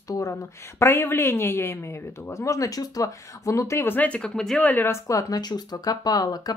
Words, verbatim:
сторону. Проявление я имею в виду. Возможно, чувство внутри. Вы знаете, как мы делали расклад на чувства? Копала, копала.